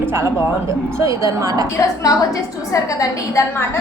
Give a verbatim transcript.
చాలా బాగుంది. సో ఇదన్నమాట ఈరోజు బ్లాగ్ వచ్చేసి చూసారు కదండి. ఇదన్నమాట